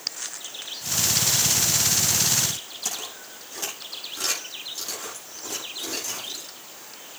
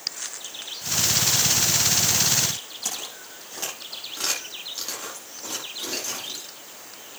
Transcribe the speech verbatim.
(no speech)